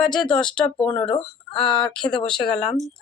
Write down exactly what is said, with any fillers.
বাজে দশটা পনেরো আর খেতে বসে গেলাম।